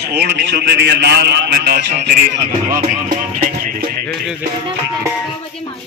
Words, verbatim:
छोड़ छो तेरी लाल मैं नाचूं तेरी अगवा में।